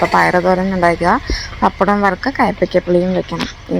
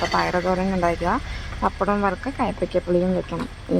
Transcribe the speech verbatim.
അപ്പോൾ പയറുതോരൻ ഉണ്ടാക്കുക, പപ്പടം വറുക്കുക, കയ്പ്പയ്ക്കപ്പുളിയും വെക്കണം.